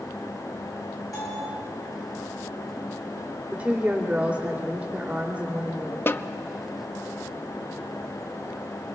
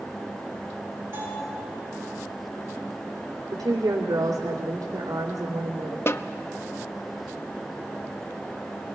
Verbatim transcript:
The two young girls had linked their arms in one another.